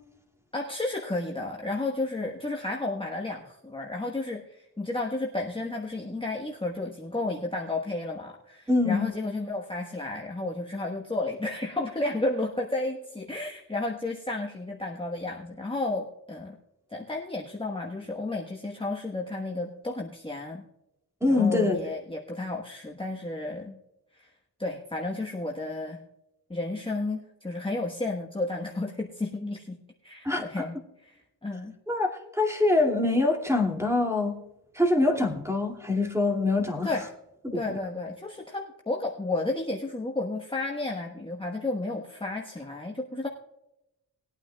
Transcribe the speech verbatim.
啊，吃是可以的，然后就是就是还好我买了两盒儿然后就是你知道，就是本身它不是应该一盒就已经够一个蛋糕胚了嘛，然后嗯，结果就没有发起来，然后我就只好又做了一个，然后把两个摞在一起，然后就像是一个蛋糕的样子。然后嗯，但但你也知道嘛，就是欧美这些超市的它那个都很甜，然嗯，对后对对。也也不太好吃，但是对，反正就是我的人生就是很有限的做蛋糕的经历。对，嗯，它是没有长到，它是没有长高，还是说没有长得对，特别特别高？对对对，就是它，我感我的理解就是，如果用发面来比喻的话，它就没有发起来，就不知道